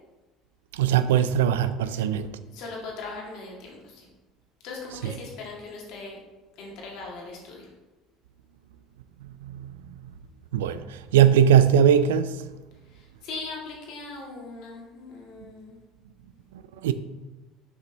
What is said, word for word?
O sea, puedes trabajar parcialmente. Solo puedo trabajar medio tiempo, sí. Entonces como que sí Sí. esperan que uno esté entregado al estudio. Bueno, ¿y aplicaste a becas? Sí, apliqué a una. mm, ¿Y